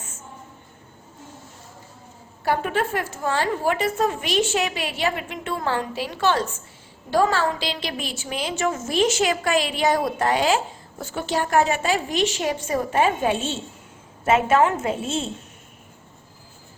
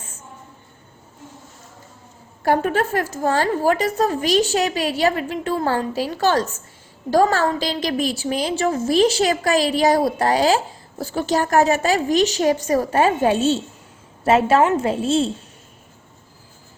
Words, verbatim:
Come to the fifth one. What is the V-shape area between two mountain calls? दो mountain के बीच में जो V shape का area होता है उसको क्या कहा जाता है? V शेप से होता है वैली. Write down valley.